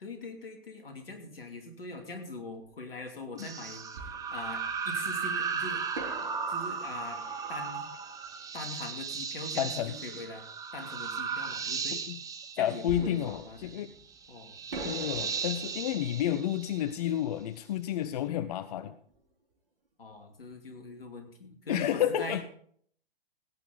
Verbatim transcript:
对对对对，哦，你这样子讲也是对哦，这样子我回来的时候我再买啊、呃、一次性就是就是啊、呃、单单行的机票，这样子就可以回来单程的机票嘛，对不对？啊，不一定哦，就因为哦，但是因为你没有入境的记录哦，你出境的时候会很麻烦。哦，这是就一个问题，可是我是在